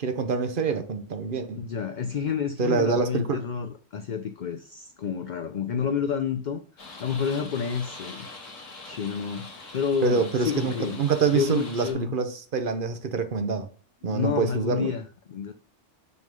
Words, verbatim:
quiere contar una historia y la cuenta muy bien. Ya, es que, gen- es que Entonces, en la verdad, general las para mí el películas... terror asiático es como raro, como que no lo miro tanto. A lo mejor es japonés o chino, no. Pero Pero, pero es sí, que como nunca, que nunca te has visto las veo, películas tailandesas que te he recomendado. No, no no, puedes algún juzgarlo. día.